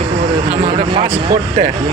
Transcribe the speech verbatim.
நம்மளோட பாஸ்போர்ட்டு